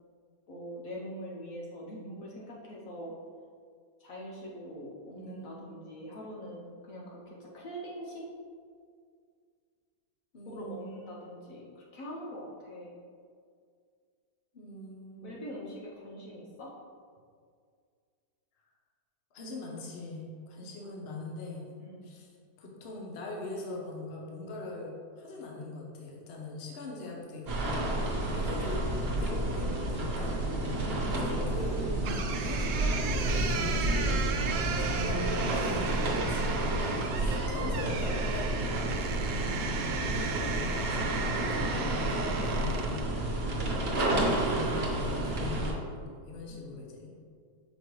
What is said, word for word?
뭐 내 몸을 위해서 내 몸을 생각해서 자유식으로 먹는다든지 하루는 그냥 그렇게 진짜 클린식으로 음, 먹는다든지 그렇게 하는 것 같아. 웰빙 음, 음식에 관심 있어? 관심 많지. 관심은 많은데, 응. 보통 날 위해서 뭔가, 뭔가를 하진 않는 것 같아. 일단은 시간 제약도 있고, 애들도 키우고 이러니까. 그리고 해주면 해주면 잘하면 해야지. 평소에 맨날 그냥 그냥 그냥 뭐 그냥 먹으면 되고 이런 식으로 이제